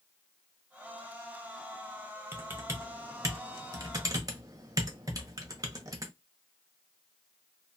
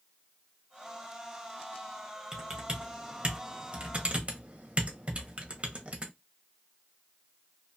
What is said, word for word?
(no speech)